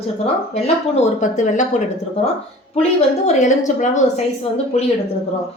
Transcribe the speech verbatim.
வச்சுருக்கிறோம். வெள்ளைப்பூண்டு ஒரு பத்து வெள்ளைப்பூண்டு எடுத்துருக்குறோம். புளி வந்து ஒரு எலுமிச்சை பழம் சைஸ் வந்து புளி எடுத்துருக்குறோம்.